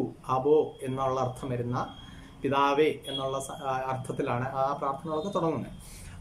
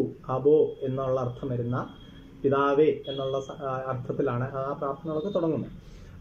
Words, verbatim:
അബോ എന്നുള്ള അർത്ഥം വരുന്ന പിതാവേ എന്നുള്ള അർത്ഥത്തിലാണ് ആ പ്രാർത്ഥനകളൊക്കെ തുടങ്ങുന്നത്.